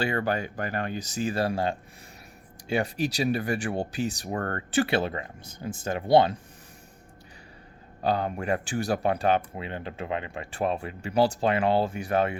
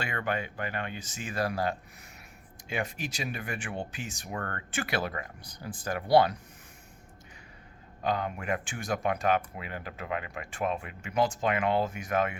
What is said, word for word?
Here by, by now you see then that if each individual piece were two kilograms instead of one, um, we'd have twos up on top, we'd end up dividing by twelve. We'd be multiplying all of these values